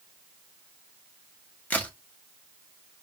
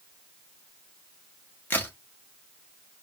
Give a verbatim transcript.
(no speech)